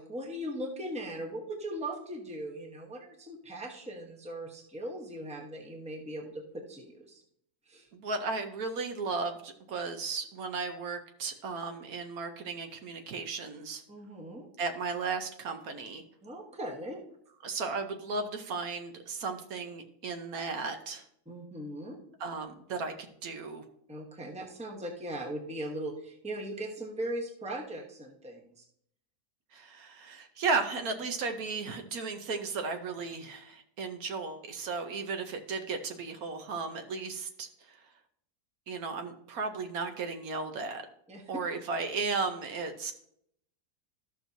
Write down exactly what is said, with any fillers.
What are you looking at, or what would you love to do? You know, what are some passions or skills you have that you may be able to put to use? What I really loved was when I worked um, in marketing and communications Hmm. at my last company. Okay. So I would love to find something in that Hmm. um, that I could do. Okay. That sounds like, yeah, it would be a little, you know, you get some various projects and things. Yeah, and at least I'd be doing things that I really enjoy. So even if it did get to be whole hum, at least, you know, I'm probably not getting yelled at. Or if I am, it's